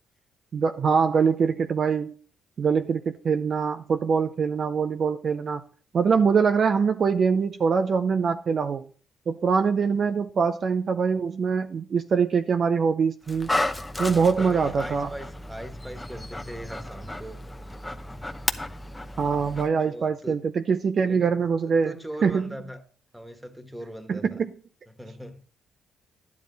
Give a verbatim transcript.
ग, हाँ गली क्रिकेट भाई। गली क्रिकेट खेलना, फुटबॉल खेलना, वॉलीबॉल खेलना, मतलब मुझे लग रहा है हमने कोई गेम नहीं छोड़ा जो हमने ना खेला हो। तो पुराने दिन में जो पास टाइम था भाई, उसमें इस तरीके की हमारी हॉबीज थी, हमें बहुत मजा आता था। आइस पाइस आइस पाइस खेलते थे हर शाम को। हाँ भाई आइस तो पाइस तो खेलते थे, किसी के भी घर में घुस तू गए। तो चोर बनता था, हमेशा तू चोर बनता था।